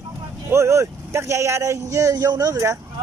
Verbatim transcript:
Ôi ôi, cắt dây ra đây, với vô nước rồi kìa.